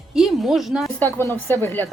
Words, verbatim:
І можна, ось так воно все виглядає.